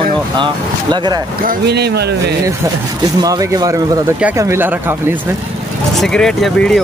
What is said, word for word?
हाँ लग रहा है, भी नहीं मालूम है। इस मावे के बारे में बता दो, क्या क्या मिला रखा आपने इसमें? सिगरेट या बीड़ी?